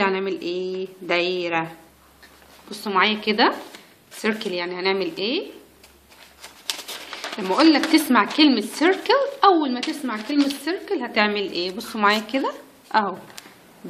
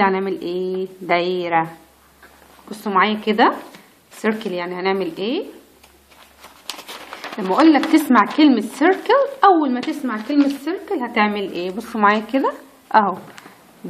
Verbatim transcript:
هنعمل ايه؟ دايره. بصوا معايا كده سيركل. يعني هنعمل ايه؟ لما اقول لك تسمع كلمه سيركل، اول ما تسمع كلمه سيركل هتعمل ايه؟ بصوا معايا كده اهو